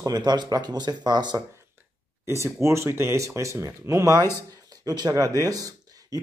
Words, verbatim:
comentários para que você faça esse curso e tenha esse conhecimento. No mais, eu te agradeço.